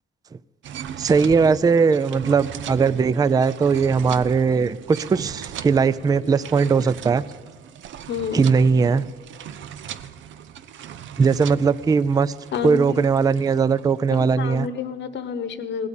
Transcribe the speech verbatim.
सही है वैसे। मतलब अगर देखा जाए तो ये हमारे कुछ कुछ की लाइफ में प्लस पॉइंट हो सकता है कि हम्म। नहीं है। जैसे मतलब कि मस्त, कोई काम रोकने वाला नहीं है, ज्यादा टोकने हाँ, वाला नहीं है। फैमिली होना तो हमेशा जरूरी